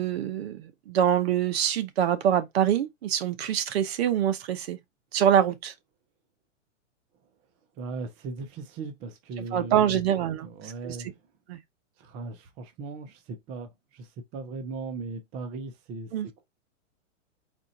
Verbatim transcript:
Heu, dans le sud par rapport à Paris, ils sont plus stressés ou moins stressés? Sur la route? Bah, c'est difficile parce que, Je parle pas en général, hein, parce que ouais, c'est ouais. fra franchement, je sais pas je sais pas vraiment, mais Paris, c'est Mmh. c'est